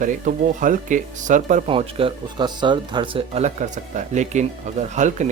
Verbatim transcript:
करे तो वो हल्क के सर पर पहुंचकर उसका सर धड़ से अलग कर सकता है, लेकिन अगर हल्क ने